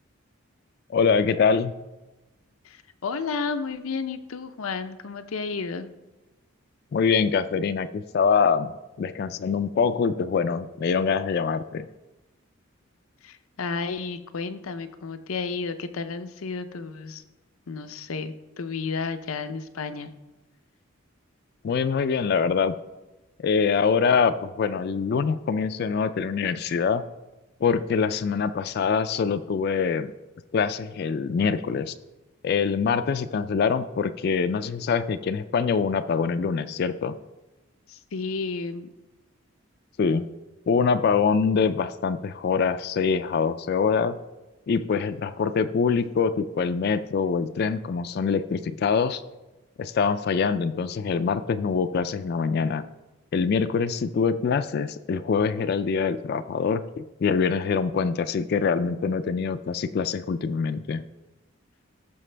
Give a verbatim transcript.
Hola, ¿qué tal? Hola, muy bien. ¿Y tú, Juan? ¿Cómo te ha ido? Muy bien, Caterina. Aquí estaba descansando un poco y pues bueno, me dieron ganas de llamarte. Ay, cuéntame cómo te ha ido, qué tal han sido tus, no sé, tu vida allá en España. Muy, muy bien, la verdad. Eh, ahora, pues bueno, el lunes comienzo de nuevo a tener universidad porque la semana pasada solo tuve clases el miércoles. El martes se cancelaron porque no sé si sabes que aquí en España hubo un apagón el lunes, ¿cierto? Sí, Sí, hubo un apagón de bastantes horas, seis a doce horas, y pues el transporte público, tipo el metro o el tren, como son electrificados, estaban fallando. Entonces el martes no hubo clases en la mañana. El miércoles sí tuve clases, el jueves era el Día del Trabajador y el viernes era un puente, así que realmente no he tenido casi clases últimamente.